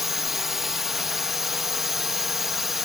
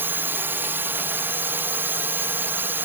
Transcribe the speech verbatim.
(no speech)